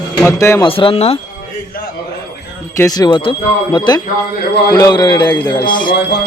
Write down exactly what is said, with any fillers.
ಮತ್ತು ಮೊಸರನ್ನ ಕೇಸರಿ ಬಾತು ಮತ್ತು ಪುಳಿಯೋಗರೆ ರೆಡಿ ಆಗಿದೆ ಗಾಯ್ಸ್.